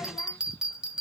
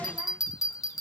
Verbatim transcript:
(no speech)